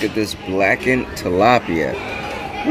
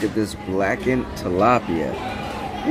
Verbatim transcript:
Look at this blackened tilapia.